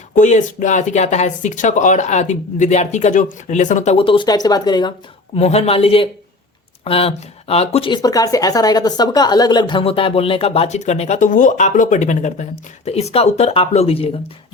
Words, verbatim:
कोई क्या आता है शिक्षक और विद्यार्थी का जो रिलेशन होता है वो तो उस टाइप से बात करेगा। मोहन मान लीजिए आ, आ, कुछ इस प्रकार से ऐसा रहेगा। तो सबका अलग अलग ढंग होता है बोलने का, बातचीत करने का, तो वो आप लोग पर डिपेंड करता है। तो इसका उत्तर आप लोग दीजिएगा।